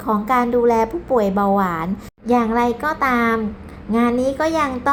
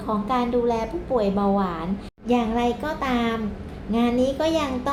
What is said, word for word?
ของการดูแลผู้ป่วยเบาหวานอย่างไรก็ตามงานนี้ก็ยังต้อง